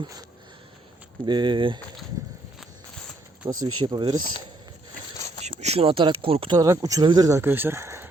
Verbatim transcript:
Ee, nasıl bir şey yapabiliriz? Şimdi şunu atarak, korkutarak uçurabiliriz arkadaşlar.